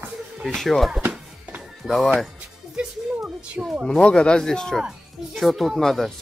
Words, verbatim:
Еще. Давай. Здесь много чего. Много, да, здесь да. что? Что тут надо?